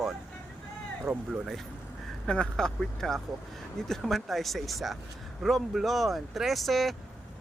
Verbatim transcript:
Romblon na yun. Nangakawit na ako. Dito naman tayo sa isa. Romblon, thirteen